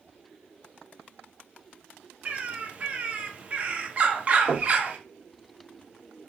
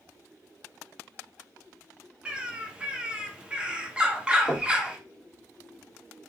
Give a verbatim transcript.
(no speech)